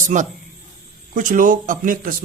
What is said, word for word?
किस्मत। कुछ लोग अपनी किस्मत